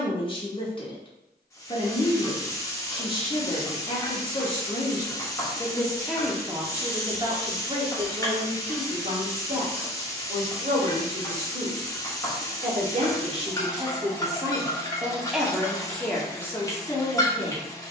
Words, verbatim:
Finally she lifted it, but immediately she shivered and acted so strangely that Miss Terry thought she was about to break the toy in pieces on the steps or throw it into the street. Evidently she detested the sight of it and ever had cared for so silly a thing.